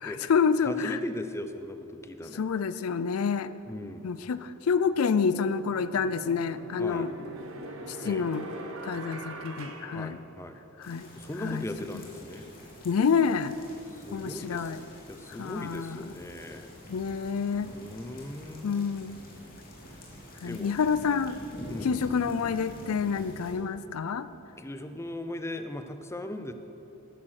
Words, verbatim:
え、そうそう。初めてですよ、そんなこと聞いたの。そうですよね。うん。もうひょ兵庫県にその頃いたんですね。あはい。の、父の滞在先で。はい。はい。ははい。い。そんなことはい。そやってたんですね。ねえ。面白い。すごい。いや、すごいですはね。い。ねうーえ。うん。ん。はい。井でも、原さん、うん。給食の思い出って何かありますか？給食の思い出、まあ、たくさんあるんで